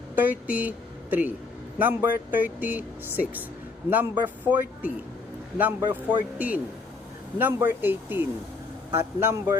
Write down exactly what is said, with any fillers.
thirty-three, number thirty-six, number forty, number fourteen, number eighteen, at number